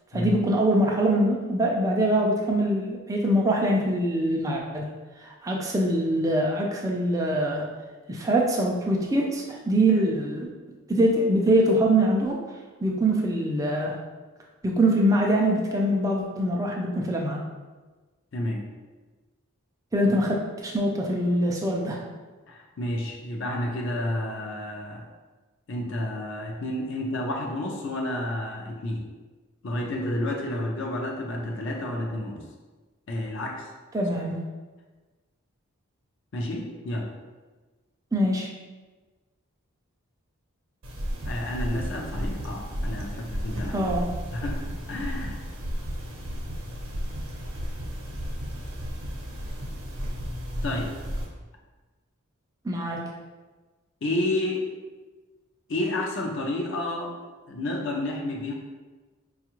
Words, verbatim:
فدي بتكون اول مرحله، من بعدها بقى بتكمل بقيه المراحل يعني في المعده. عكس ال عكس ال الفاتس او البروتينز دي بدايه بدايه الهضم عندهم بيكونوا في بيكونوا في المعده يعني، بتكمل بعض المراحل بتكون في الامعاء. تمام. كده انت ما خدتش نقطه في السؤال ده. ماشي، يبقى احنا كده انت اتنين، انت واحد ونص وانا اتنين لغايه انت دلوقتي. لو هتجاوب عليها تبقى انت تلاته وانا اتنين ونص. آه العكس. تمام. ماشي، يلا. ماشي. آه انا اللي اسال صحيح؟ اه انا فاكر. اه طيب معاك. ايه ايه احسن طريقه نقدر نحمي بيها